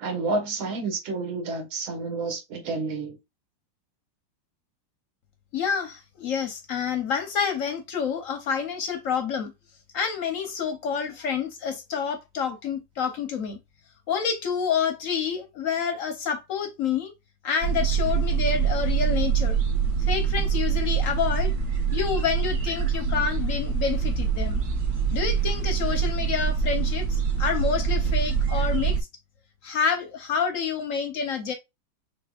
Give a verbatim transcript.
And what signs told you that someone was pretending? Yeah, yes. And once I went through a financial problem, and many so-called friends uh, stopped talking talking to me. Only two or three were uh, support me, and that showed me their uh, real nature. Fake friends usually avoid you when you think you can't ben- benefit it them. Do you think the social media friendships are mostly fake or mixed? How how do you maintain a